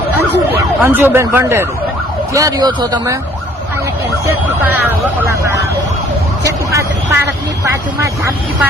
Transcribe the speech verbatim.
અંજુબેન ભંડેરી. ક્યાં રહ્યો છો તમે? પાર્કની બાજુમાં જાનકી